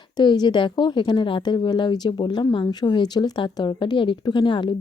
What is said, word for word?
তো এই যে দেখো এখানে রাতের বেলা ওই যে বললাম মাংস হয়েছিল, তার তরকারি আর একটুখানি আলু